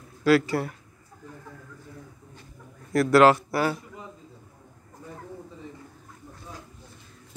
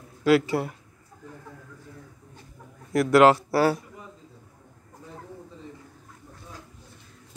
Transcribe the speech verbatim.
देखें ये दरख्त हैं,